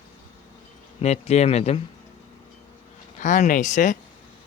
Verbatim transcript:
netleyemedim. Her neyse